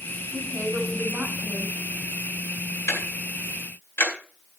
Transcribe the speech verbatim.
Okay, but we did not pay.